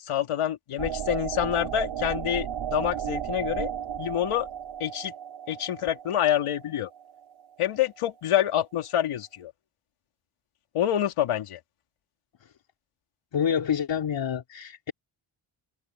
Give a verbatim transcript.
salatadan yemek isteyen insanlar da kendi damak zevkine göre limonu ekşi, ekşimtıraklığını ayarlayabiliyor. Hem de çok güzel bir atmosfer gözüküyor. Onu unutma bence. Bunu yapacağım ya.